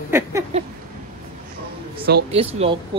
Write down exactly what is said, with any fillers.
सो so, इस vlog को